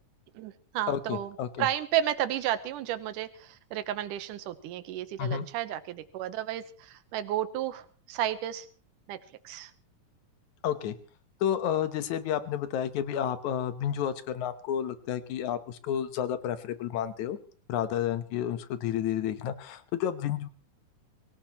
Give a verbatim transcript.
हाँ, ओके, तो okay. Prime पे मैं तभी जाती हूँ जब मुझे रिकमेंडेशंस होती हैं कि ये हुँ, सीरियल हुँ। अच्छा है, जाके देखो। Otherwise my go to site is Netflix. Okay. तो अ, जैसे अभी आपने बताया कि अभी आप अ, बिंज वॉच करना आपको लगता है कि आप उसको ज़्यादा प्रेफ़रेबल मानते हो, रादर दैन कि उसको धीरे-धीरे देखना। तो जो आप बिंज